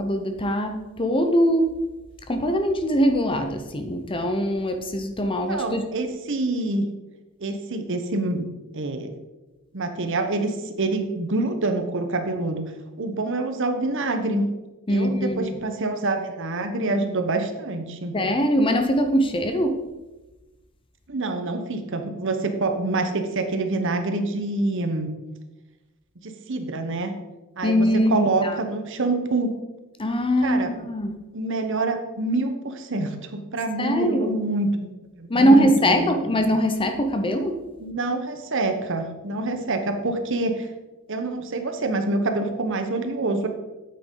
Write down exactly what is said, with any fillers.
de tá todo completamente desregulado, assim, então eu preciso tomar alguma Não, atitude. esse esse esse, eh, material, ele se ele gruda no couro cabeludo. O bom é usar o vinagre. Eu, depois que Uhum. passei a usar vinagre, ajudou bastante. Sério? Mas não fica com cheiro? Não, não fica. Você po mas tem que ser aquele vinagre de de cidra, né. Aí você Uhum, coloca tá. no shampoo. Cara, Ah. melhora mil por cento. Pra mim melhorou Sério? muito, Mas não muito, resseca muito. mas não resseca o cabelo? Não resseca, não resseca, porque eu não sei você, mas o meu cabelo ficou mais oleoso.